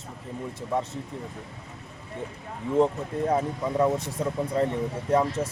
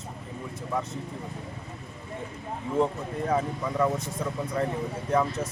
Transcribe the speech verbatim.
ते मूळचे बार्शी येथील होते, युवक होते आणि पंधरा वर्ष सरपंच राहिले होते. ते आमच्या